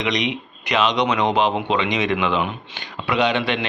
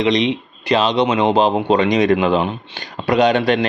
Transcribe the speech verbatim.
കളിൽ ത്യാഗമനോഭാവം കുറഞ്ഞു വരുന്നതാണ്. അപ്രകാരം തന്നെ